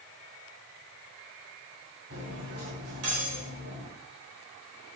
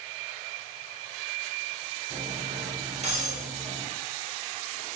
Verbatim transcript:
(no speech)